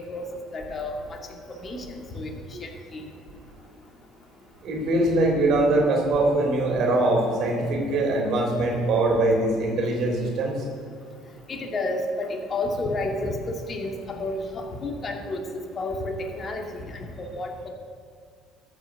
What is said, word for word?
process that uh, much information so efficiently. It feels like we're on the cusp of a new era of scientific advancement powered by these intelligent systems. It does, but it also raises questions about how, who controls this powerful technology and for what purpose.